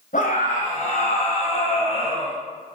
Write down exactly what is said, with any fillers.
(no speech)